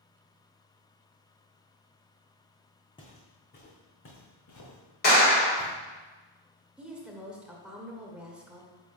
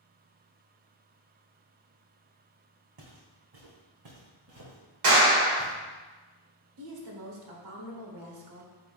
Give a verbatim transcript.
He is the most abominable rascal